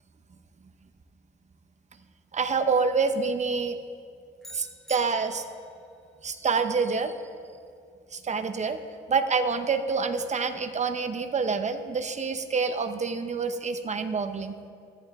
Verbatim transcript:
I have always been a star, stargazer, strateger, but I wanted to understand it on a deeper level. The sheer scale of the universe is mind boggling.